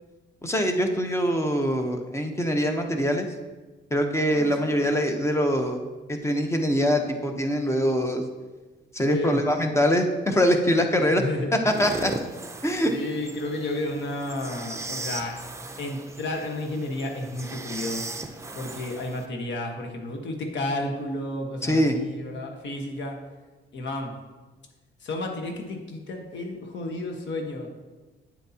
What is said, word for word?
O sea, yo estudio en ingeniería de materiales. Creo que la mayoría de, la- de los que estudian ingeniería tipo tienen luego serios problemas mentales para elegir las carreras. Sí, creo que yo que una, o sea, entrar en una ingeniería es muy sufrido, porque hay materias, por ejemplo, tú tuviste cálculo, cosas así, Sí, ¿verdad? Física, y man, son materias que te quitan el jodido sueño.